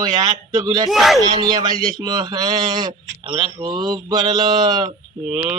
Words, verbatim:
এতগুলো টাকা নিয়ে বাড়ি যাস, আমরা খুব বড় লোক।